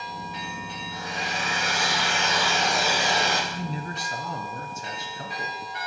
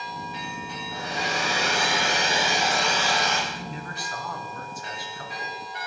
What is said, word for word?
I never saw a more attached couple.